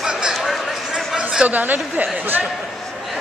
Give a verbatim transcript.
Still down at advantage.